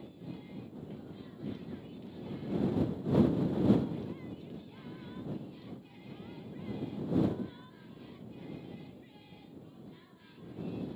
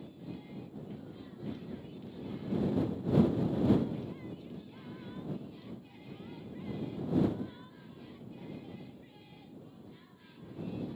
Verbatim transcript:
(no speech)